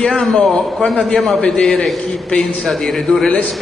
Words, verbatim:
Quando andiamo a vedere chi pensa di ridurre le spese,